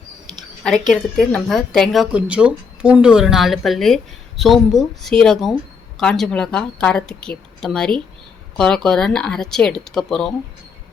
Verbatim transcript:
அரைக்கிறதுக்கு நம்ம தேங்காய் கொஞ்சம், பூண்டு ஒரு நாலு பல், சோம்பு, சீரகம், காஞ்ச மிளகாய், காரத்துக்கு ஏற்ற மாதிரி குறை குறைன்னு அரைச்சி எடுத்துக்க போகிறோம்.